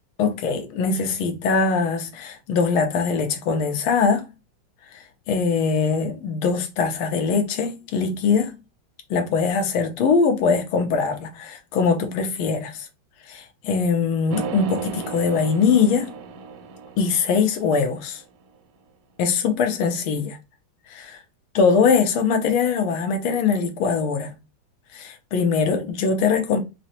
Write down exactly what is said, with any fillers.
Ok, necesitas dos latas de leche condensada, eh, dos tazas de leche líquida. La puedes hacer tú o puedes comprarla, como tú prefieras. Em, un poquitico de vainilla y seis huevos. Es súper sencilla. Todos esos materiales los vas a meter en la licuadora. Primero, yo te recomiendo.